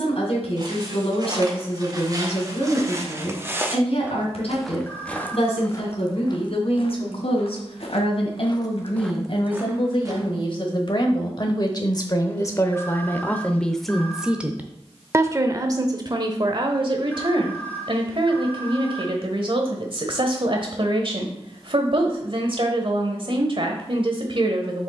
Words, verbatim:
In some other cases, the lower surfaces of the wings are brilliantly colored and yet are protected. Thus, in Thecla ruby, the wings, when closed, are of an emerald green and resemble the young leaves of the bramble on which, in spring, this butterfly may often be seen seated. After an absence of twenty-four hours, it returned and apparently communicated the result of its successful exploration, for both then started along the same track and disappeared over the